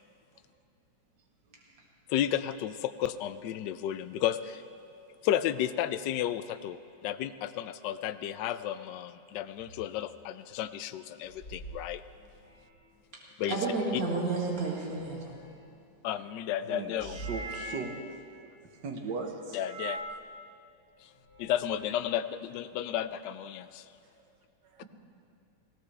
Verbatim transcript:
So you guys have to focus on building the volume because, for let's say they start the same year we start to. They've been as long as us that they have um, um they've been going through a lot of administration issues and everything, right? But you said it, um, I mean they're, they're there. So so what? They're there. Is that some of them don't know that don't know that they're Cameroonians?